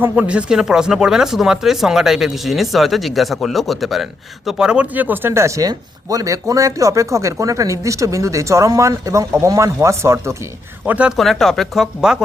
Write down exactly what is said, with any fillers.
কোন বিশেষ কোনো প্রশ্ন পড়বে না, শুধুমাত্র এই সংজ্ঞা টাইপের কিছু জিনিস হয়তো জিজ্ঞাসা করলেও করতে পারেন। তো পরবর্তী যে কোশ্চেনটা আছে বলবে কোনো একটি অপেক্ষকের কোনো একটা নির্দিষ্ট বিন্দুতে চরম মান এবং অবমান হওয়ার শর্ত কী, অর্থাৎ কোনো একটা অপেক্ষক বা